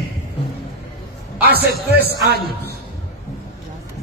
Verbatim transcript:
Hace tres años